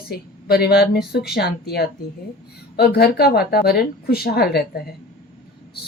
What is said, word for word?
से परिवार में सुख शांति आती है और घर का वातावरण खुशहाल रहता है।